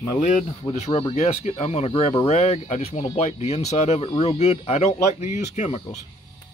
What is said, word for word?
my lid with this rubber gasket. I'm going to grab a rag. I just want to wipe the inside of it real good. I don't like to use chemicals.